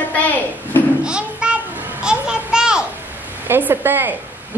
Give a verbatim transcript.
T. Em tên e xê tê. e xê tê.